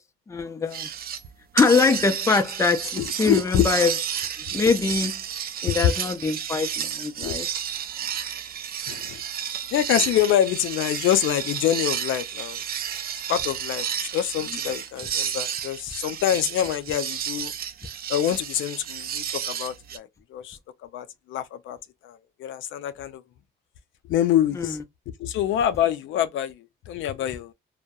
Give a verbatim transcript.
And um, I like the fact that you still remember it. Maybe it has not been quite long, right? Yeah, I can still remember everything now. It's just like a journey of life now. It's part of life. It's just something that you can remember. Just sometimes me and my guys we do uh, we went to the same school, we talk about it, like we just talk about it, laugh about it, and you understand that kind of memories. Hmm. So what about you? What about you? Tell me about you.